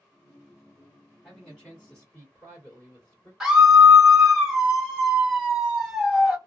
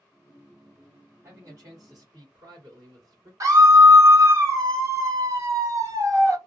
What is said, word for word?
Having a chance to speak privately with Sprickles